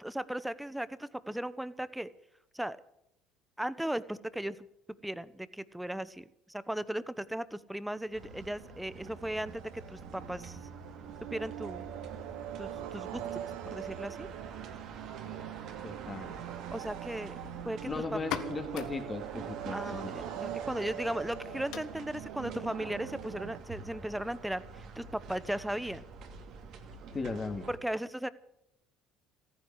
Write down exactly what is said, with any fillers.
o sea, pero ¿será que, será que tus papás se dieron cuenta que, o sea, antes o después de que ellos supieran de que tú eras así? O sea, cuando tú les contaste a tus primas, ellos, ellas, eh, eso fue antes de que tus papás supieran tu, tus, tus gustos, por decirlo así. O sea que puede que no, tus papás... No, despuésito, despuésito. Ah, ya, ya, cuando ellos, digamos, lo que quiero entender es que cuando tus familiares se pusieron, a, se, se empezaron a enterar, tus papás ya sabían. Sí, ya sabían. Porque a veces tú...